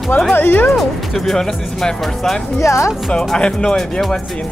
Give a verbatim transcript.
What about you? To be honest, this is my first time. Yeah. So I have no idea what's in